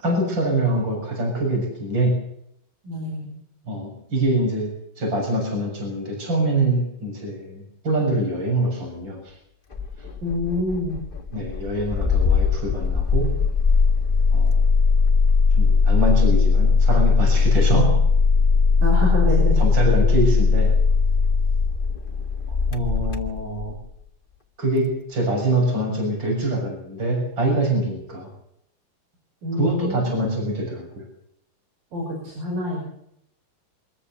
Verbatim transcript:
한국 사람이라는 걸 가장 크게 느낀 게 네. 어 이게 인제 제 마지막 전환점인데 처음에는 인제 폴란드를 여행을 왔거든요. 음. 네. 여행을 하다가 와이프를 만나고 어 좀 낭만적이지만 사랑에 빠지게 돼서 아 네네. 정착을 한 케이스인데 어 그게 제 마지막 전환점이 될 줄 알았는데 아이가 생기니까 그것도 다 음. 전환점이 되더라고요. 어 그렇죠. 하나의